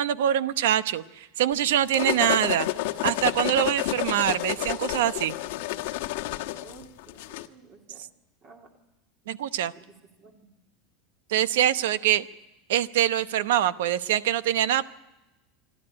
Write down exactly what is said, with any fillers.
pobre muchacho, ese muchacho no tiene nada, ¿hasta cuándo lo vas a enfermar? Me decían cosas así. ¿Me escucha? Te decía eso de que este, lo enfermaban, pues decían que no tenía nada,